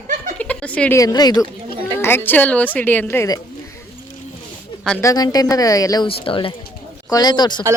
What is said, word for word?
O C D ಅಂದರೆ ಇದು, actual O C D ಅಂದರೆ ಇದೆ. ಅರ್ಧ ಗಂಟೆಯಿಂದ ಎಲ್ಲ ಉಜ್ತಾವಳೆ. ಕೊಳೆ ತೋರಿಸು.